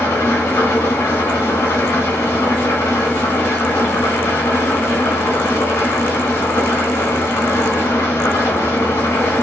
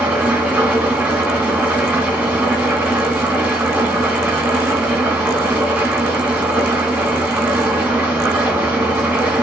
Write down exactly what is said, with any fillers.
(no speech)